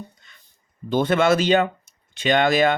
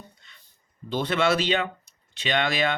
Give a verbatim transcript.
दो से भाग दिया छः आ गया,